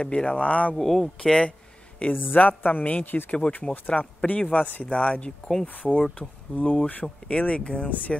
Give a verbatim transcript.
beira-lago ou quer exatamente isso que eu vou te mostrar: privacidade, conforto, luxo, elegância.